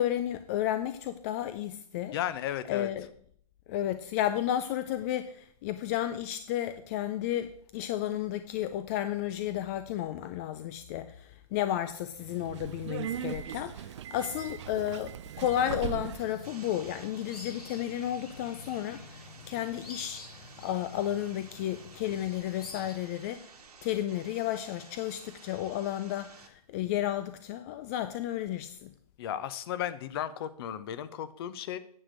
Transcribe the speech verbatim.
öğreniyor, öğrenmek çok daha iyisi. Yani evet Ee, evet. evet. Ya bundan sonra tabii yapacağın işte kendi iş alanındaki o terminolojiye de hakim olman lazım işte. Ne varsa sizin orada bilmeniz gereken. Asıl e, kolay olan tarafı bu. Yani İngilizce bir temelin olduktan sonra kendi iş a- alanındaki kelimeleri vesaireleri, terimleri yavaş yavaş çalıştıkça, o alanda e, yer aldıkça zaten öğrenirsin. Ya aslında ben dilden korkmuyorum. Benim korktuğum şey